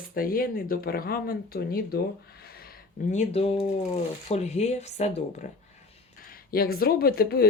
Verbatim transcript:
стає ні до пергаменту, ні до, ні до фольги, все добре. Як зробите,